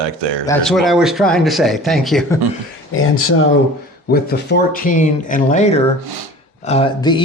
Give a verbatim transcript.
back there. That's There's what more. I was trying to say. Thank you. And so with the fourteen and later, uh, the